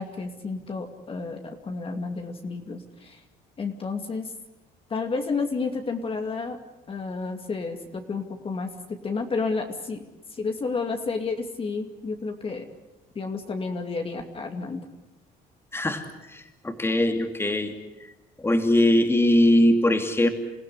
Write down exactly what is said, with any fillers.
que siento uh, con el alma de los libros. Entonces, tal vez en la siguiente temporada uh, se, se toque un poco más este tema, pero la, si, si ves solo la serie, sí, yo creo que, digamos, también odiaría a Armando. Ok, ok. Oye, y por ejemplo,